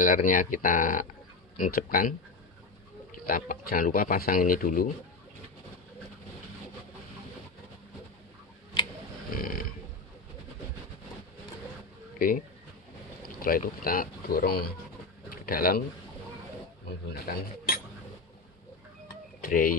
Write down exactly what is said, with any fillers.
Selernya kita encepkan. Kita jangan lupa pasang ini dulu. Hmm. Oke, setelah itu kita dorong ke dalam menggunakan dray